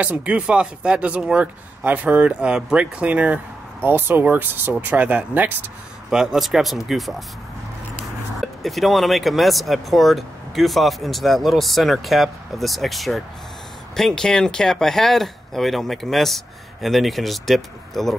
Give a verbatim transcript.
some goof off. If that doesn't work, I've heard uh, brake cleaner also works, so we'll try that next. But let's grab some goof off. If you don't want to make a mess, I poured goof off into that little center cap of this extra paint can cap I had. That way you don't make a mess. And then you can just dip the little